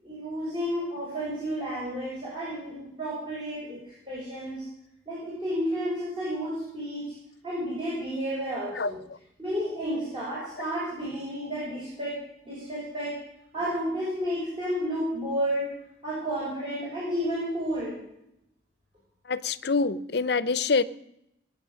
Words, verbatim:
using offensive language or inappropriate expressions, like it influences the youth speech and their behavior also. Many youngsters starts believing that disrespect, disrespect or rudeness makes them look bold or confident and even cool. That's true. In addition,